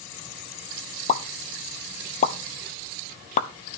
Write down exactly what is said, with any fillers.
(no speech)